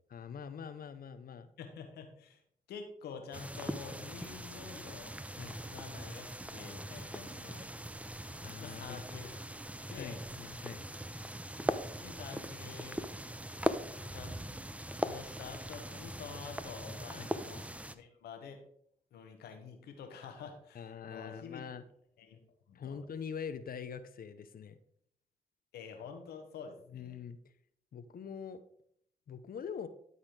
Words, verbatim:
あ、まあまあまあまあまあ。結構ちゃんと個人情報うん。が偏って書いてあるので、ま、サークルぐらいがはい、通じはい。るんですよ。で、サークルがサークルだった後に、その後、ま、メンバーで飲み会に行くとかのああ、日々まあ、ね、ほんと。ほんとにいわゆる大学生ですね。ええ、ほんとそうですうね。ーん、僕も僕もでも